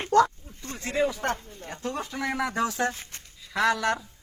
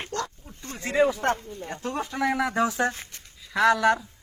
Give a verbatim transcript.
তুলছি রে ওস্তাদ, এত কষ্ট নাই না দেহসা শালার